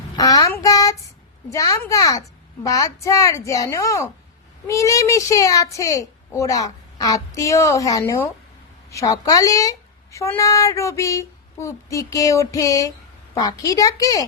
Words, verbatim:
আম গাছ জাম গাছ বাদঝাড় যেন মিলেমিশে আছে ওরা আত্মীয় হেন। সকালে সোনার রবি পূব দিকে ওঠে, পাখি ডাকে